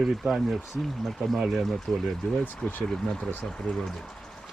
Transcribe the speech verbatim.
Вітання всім на каналі Анатолія Білецького, очередна краса природи.